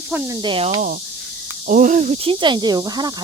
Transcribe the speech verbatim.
싶었는데요. 어이구 진짜 이제 요거 하나 가